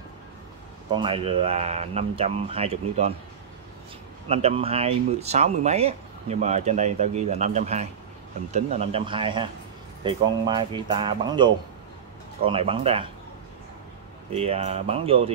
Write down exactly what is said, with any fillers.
Con này là năm trăm hai mươi Newton, năm trăm hai mươi sáu mươi mấy á, nhưng mà trên đây người ta ghi là năm trăm hai mươi, mình tính là năm trăm hai mươi ha. Thì con Makita bắn vô, con này bắn ra thì à, bắn vô thì